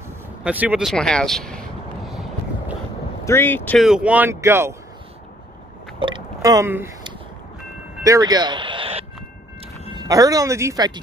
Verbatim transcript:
Let's see what this one has. Three, two, one, go. Um, there we go. I heard it on the defect